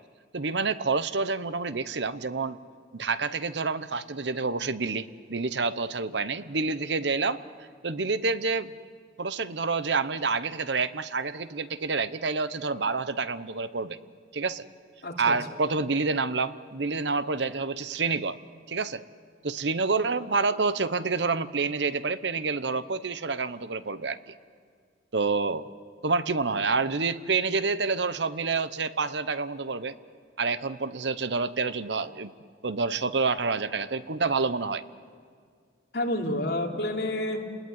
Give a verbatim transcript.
তো বিমানের খরচটাও যে আমি মোটামুটি দেখছিলাম, যেমন ঢাকা থেকে ধরো আমাদের ফার্স্টে তো যেতে হবে অবশ্যই দিল্লি। দিল্লি ছাড়া তো ছাড়া উপায় নেই, দিল্লি থেকে যাইলাম। তো দিল্লিতে যে খরচটা ধরো যে আমরা যদি আগে থেকে ধরো এক মাস আগে থেকে টিকিটটা কেটে রাখি, তাইলে হচ্ছে ধরো বারো হাজার টাকার মতো করে পড়বে। ঠিক আছে। আচ্ছা আর আচ্ছা। প্রথমে দিল্লিতে নামলাম, দিল্লিতে নামার পর যাইতে হবে হচ্ছে শ্রীনগর। ঠিক আছে। তো শ্রীনগরের ভাড়া তো হচ্ছে ওখান থেকে ধরো আমরা প্লেনে যেতে পারি, প্লেনে গেলে ধরো পঁয়ত্রিশশো টাকার মতো করে পড়বে আর কি। তো তোমার কি মনে হয়? আর যদি ট্রেনে যেতে তাহলে ধরো সব মিলে হচ্ছে পাঁচ হাজার টাকার মতো পড়বে। আর এখন পড়তেছে হচ্ছে ধরো তেরো চোদ্দ, ধর সতেরো আঠারো হাজার টাকা। তো কোনটা ভালো মনে হয়? হ্যাঁ বন্ধু, প্লেনে